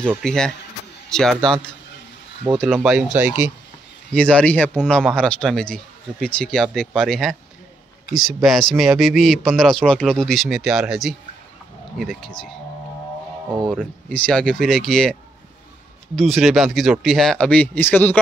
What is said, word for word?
जोटी है, चार दांत, बहुत लंबाई ऊंचाई की। ये जारी है पूना महाराष्ट्र में जी, जो पीछे की आप देख पा रहे हैं। इस भैंस में अभी भी पंद्रह सोलह किलो दूध इसमें तैयार है जी, ये देखिए जी। और इससे आगे फिर एक ये दूसरे दांत की जोटी है। अभी इसका दूध